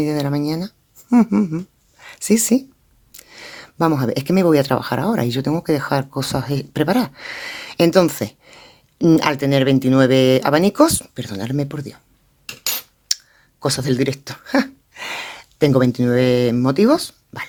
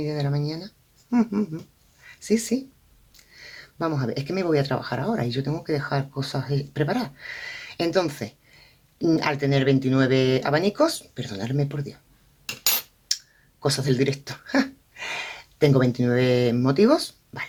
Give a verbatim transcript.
de la mañana. Sí, sí. Vamos a ver, es que me voy a trabajar ahora y yo tengo que dejar cosas preparadas. Entonces, al tener veintinueve abanicos, perdonadme por Dios, cosas del directo. Tengo veintinueve motivos, vale.